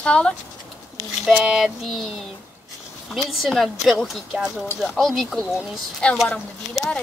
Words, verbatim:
halen. Bij die mensen uit Belgica, zo, de, al die kolonies. En waarom die daar?